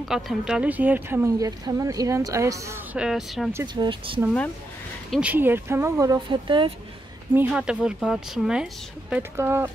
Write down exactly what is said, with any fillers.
Կաթ եմ տալիս, երբեմն երբեմն իրենց այս սրանցից վերցնում եմ։ Ինչի երբեմն, որովհետև մի հատը որ բացում ես, պետք է